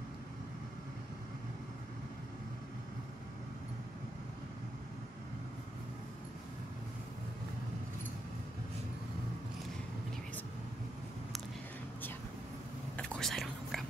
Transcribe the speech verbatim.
Anyways, yeah, of course I don't know what I'm